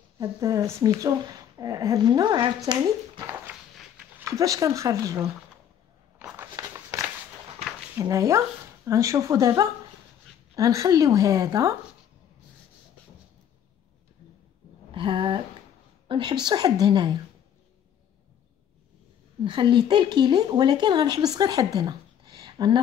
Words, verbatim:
هاد سميتو هاد النوع عاوتاني كيفاش كنخرجوه. هنايا غنشوفوا دابا غنخليو هذا هاك ونحبسو حد هنايا، نخليه تلكيلي ولكن غنحبس غير حد هنا.